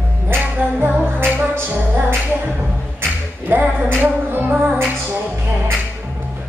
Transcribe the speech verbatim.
Never know how much I love you. Never know how much I care.